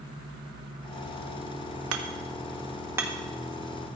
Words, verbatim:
(no speech)